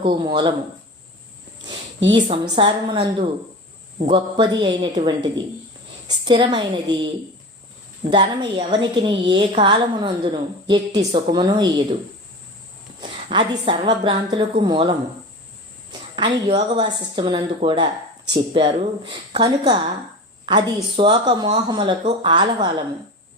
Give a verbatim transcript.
మూలము. ఈ సంసారమునందు గొప్పది అయినటువంటిది, స్థిరమైనది ధనము ఎవనికిని ఏ కాలమునందును ఎట్టి సుఖమును ఇయ్యదు. అది సర్వభ్రాంతులకు మూలము అని యోగ వాసిష్టమునందు కూడా చెప్పారు. కనుక అది శోకమోహములకు ఆలవాలము.